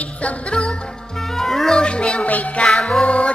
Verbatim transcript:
Są drób, różnym łykam